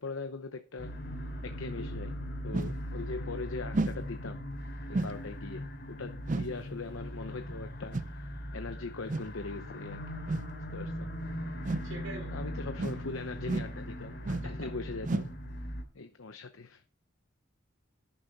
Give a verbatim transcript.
পড়ালেখা করতে তো একটা একঘেয়েমি এসে যায়। তো ওই যে পরে যে আড্ডাটা দিতাম বারোটায় গিয়ে, ওটা দিয়ে আসলে আমার মনে হয়তো একটা এনার্জি কয়েক গুণ বেড়ে গেছে আর কি। আমি তো সবসময় ফুল এনার্জি নিয়ে আড্ডা দিতাম, বসে যেতাম এই তোমার সাথে।